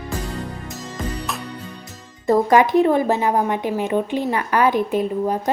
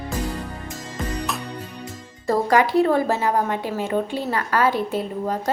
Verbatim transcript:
તો કાઠી રોલ બનાવવા માટે મેં રોટલીના આ રીતે લુવા